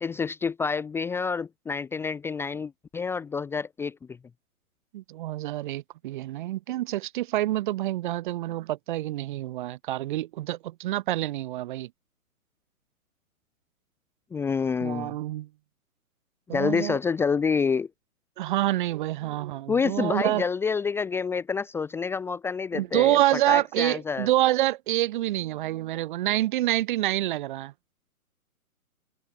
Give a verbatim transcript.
Nineteen sixty five भी है और नाइनटीन नाइनटी नाइन भी है और दो हज़ार एक भी है। दो हज़ार एक भी है। नाइनटीन सिक्सटी फाइव में तो भाई जहां तक मेरे को पता है कि नहीं हुआ है। कारगिल उधर उतना पहले नहीं हुआ है भाई। हम्म जल्दी सोचो जल्दी। हाँ नहीं भाई, हाँ हाँ क्विज भाई जल्दी जल्दी का गेम में इतना सोचने का मौका नहीं देते। दो हजार एक दो हजार एक भी नहीं है भाई, मेरे को नाइनटीन नाइनटी नाइन लग रहा है।